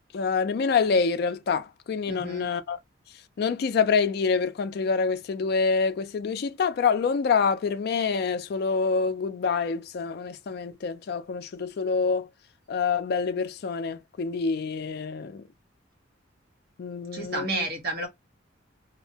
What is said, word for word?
Uh, nemmeno a lei in realtà, quindi non, Mhm. non ti saprei dire per quanto riguarda queste due, queste due città, però Londra per me è solo good vibes, onestamente, cioè, ho conosciuto solo uh, belle persone, quindi eh, Ci sta, mm, merita, me lo